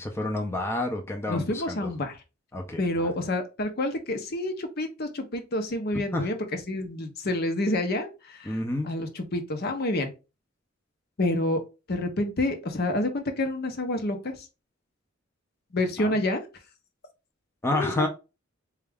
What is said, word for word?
¿Se fueron a un bar o qué andaban Nos fuimos a un buscando? bar, Okey, pero, o ajá. sea, tal cual de que: "Sí, chupitos, chupitos, sí, muy bien, muy bien", porque así se les dice allá, Ujú. a los chupitos, "Ah, muy bien". Pero de repente, o sea, haz de cuenta que eran unas aguas locas versión Ah. allá. Ajá.